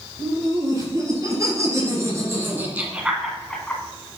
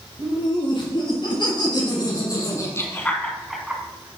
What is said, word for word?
(no speech)